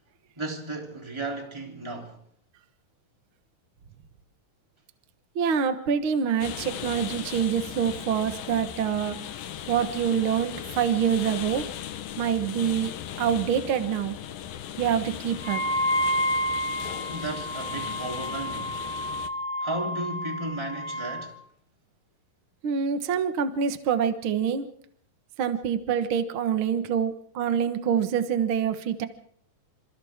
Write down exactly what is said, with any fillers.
That's the reality now. Yeah, pretty much. Technology changes so fast that uh, what you learned five years ago might be outdated now. You have to keep up. That's a bit overwhelming. How do people manage that? Hmm, some companies provide training. Some people take online clo- online courses in their free time.